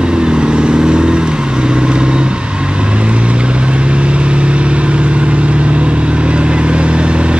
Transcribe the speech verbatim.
(no speech)